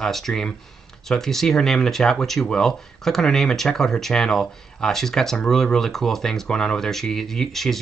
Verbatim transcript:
uh, stream. So if you see her name in the chat, which you will, click on her name and check out her channel. Uh, she's got some really, really cool things going on over there. She She's